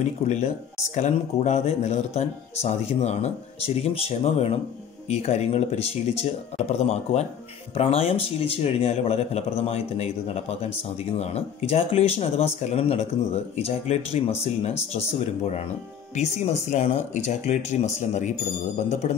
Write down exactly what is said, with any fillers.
യോനിക്കുള്ളിൽ സ്ഖലനം കൂടാതെ നിലനിർത്താൻ സാധിക്കുന്നതാണ്. ശരിക്കും ക്ഷമ വേണം ഈ കാര്യങ്ങൾ പരിശീലിച്ച് ഫലപ്രദമാക്കുവാൻ. പ്രാണായാമം ശീലിച്ചു കഴിഞ്ഞാൽ വളരെ ഫലപ്രദമായി തന്നെ ഇത് നടപ്പാക്കാൻ സാധിക്കുന്നതാണ്. ഇജാക്കുലേഷൻ അഥവാ സ്ഖലനം നടക്കുന്നത് ഇജാക്കുലേറ്ററി മസിലിന് സ്ട്രെസ് വരുമ്പോഴാണ്. പി സി മസിലാണ് ഇജാക്കുലേറ്ററി മസിൽ എന്നറിയപ്പെടുന്നത്. ബന്ധപ്പെടുന്ന